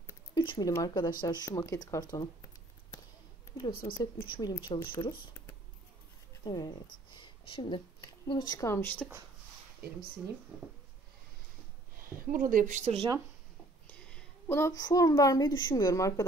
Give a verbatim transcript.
üç milim arkadaşlar şu maket kartonu. Biliyorsunuz hep üç milim çalışıyoruz. Evet. Şimdi bunu çıkarmıştık. Elimi sileyim. Bunu da yapıştıracağım. Buna form vermeyi düşünmüyorum arkadaşlar.